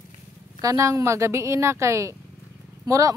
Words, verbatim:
kanang magabi na kay mura